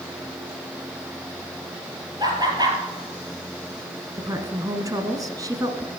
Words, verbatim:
Apart from home troubles, she felt